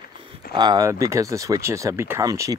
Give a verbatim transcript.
uh, because the switches have become cheap.